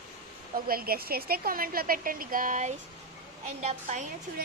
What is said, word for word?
ఒకవేళ గెస్ చేస్తే కామెంట్లో పెట్టండి గాయ్స్. అండ్ ఆ పైన చూడండి